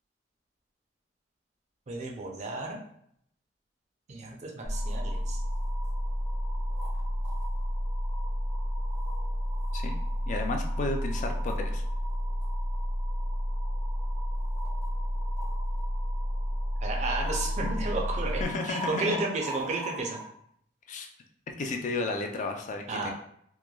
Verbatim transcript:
Puede volar y artes marciales. Sí, y además puede utilizar poderes. Ah, no se me ocurre. ¿Con qué letra empieza? ¿Con qué letra empieza? Es que si te digo la letra vas a ver quién es. Ah,